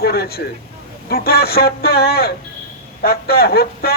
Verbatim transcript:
করেছে। দুটো শব্দ হয়, একটা হত্যা